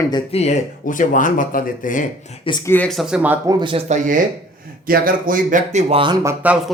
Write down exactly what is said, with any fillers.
देती है उसे वाहन भत्ता देते हैं। इसकी एक सबसे महत्वपूर्ण विशेषता यह है कि अगर कोई व्यक्ति वाहन भत्ता उसको